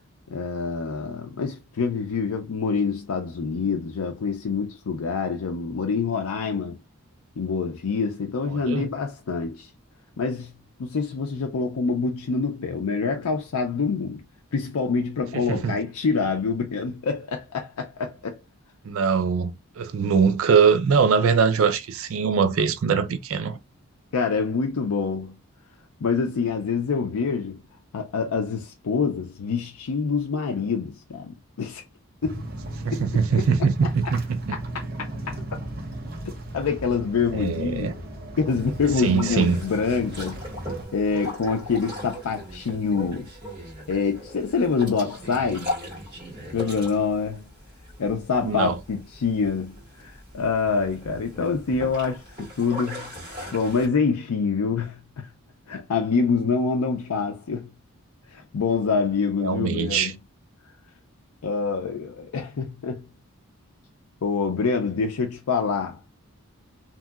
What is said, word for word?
Ah, mas já vivi, já morei nos Estados Unidos, já conheci muitos lugares, já morei em Roraima, em Boa Vista, então eu já andei Olha, bastante. Mas não sei se você já colocou uma botina no pé, o melhor calçado do mundo, principalmente para colocar e tirar, viu, Breno? não, nunca. Não, na verdade, eu acho que sim, uma vez quando era pequeno. Cara, é muito bom. Mas assim, às vezes eu vejo a- a- as esposas vestindo os maridos, cara. Sabe aquelas bermudinhas? É, Aquelas sim, bermudinhas sim. brancas, é, com aquele sapatinho. Você lembra do Dockside? Lembra não, né? Era um sapato Não. que tinha. Ai, cara, então assim, eu acho isso tudo. Bom, mas enfim, viu? Amigos não andam fácil. Bons amigos, viu, Breno? Realmente. Ai, ai. Ô, Breno, deixa eu te falar.